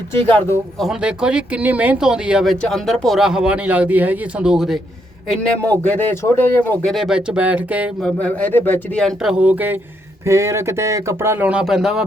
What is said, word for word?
ਉੱਚੀ ਕਰ ਦਿਓ। ਹੁਣ ਦੇਖੋ ਜੀ ਕਿੰਨੀ ਮਿਹਨਤ ਆਉਂਦੀ ਆ ਵਿੱਚ, ਅੰਦਰ ਭੋਰਾ ਹਵਾ ਨਹੀਂ ਲੱਗਦੀ ਹੈਗੀ ਸੰਦੂਕ ਦੇ। ਇੰਨੇ ਮੋਗੇ ਦੇ ਛੋਟੇ ਜਿਹੇ ਮੋਗੇ ਦੇ ਵਿੱਚ ਬੈਠ ਕੇ ਇਹਦੇ ਵਿੱਚ ਦੀ ਐਂਟਰ ਹੋ ਕੇ ਫੇਰ ਕਿਤੇ ਕੱਪੜਾ ਲਾਉਣਾ ਪੈਂਦਾ ਵਾ।